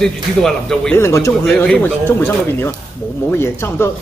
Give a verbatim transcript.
即係住知道話林作會。你另外中你中中梅生嗰邊點啊？冇冇乜嘢，差唔多。